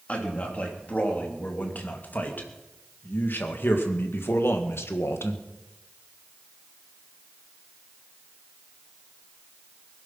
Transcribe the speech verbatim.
I do not like brawling where one cannot fight. You shall hear from me before long, Mister Walton.